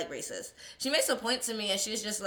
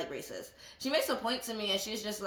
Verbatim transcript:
racist. She makes a point to me and she's just